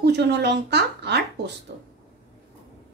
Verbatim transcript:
কুচনো লঙ্কা আর পোস্ত।